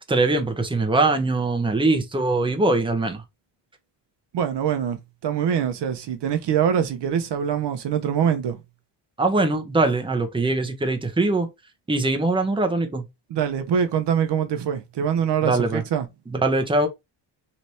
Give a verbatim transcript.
estaría bien porque así me baño, me alisto y voy al menos. Bueno, bueno, está muy bien. O sea, si tenés que ir ahora, si querés, hablamos en otro momento. Ah, bueno, dale, a lo que llegue si queréis te escribo y seguimos hablando un rato, Nico. Dale, después contame cómo te fue. Te mando un abrazo, Dale, pues. Hexa. Dale, chao.